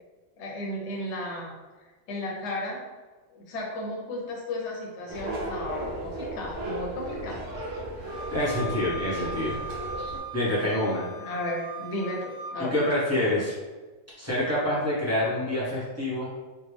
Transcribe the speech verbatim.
en, en la, en la cara. O sea, ¿cómo ocultas tú esa situación? No, complicado, muy complicado. Tiene sentido, tiene sentido. Bien, te tengo una. A ver, dime tú. ¿Tú qué prefieres? ¿Ser capaz de crear un día festivo